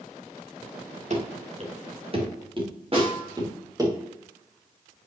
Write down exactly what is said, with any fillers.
(no speech)